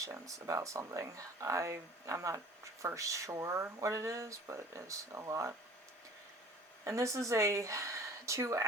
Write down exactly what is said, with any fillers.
about something. I, I'm not for sure what it is, but it's a lot. And this is a two